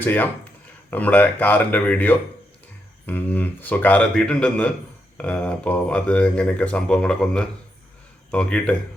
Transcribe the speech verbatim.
ചെയ്യാം നമ്മുടെ കാറിൻ്റെ വീഡിയോ. സോ കാർ എത്തിയിട്ടുണ്ടെന്ന്, അപ്പോൾ അത് ഇങ്ങനെയൊക്കെ സംഭവങ്ങളൊക്കെ ഒന്ന് നോക്കിയിട്ട്